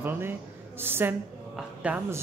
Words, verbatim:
vlny sem a tam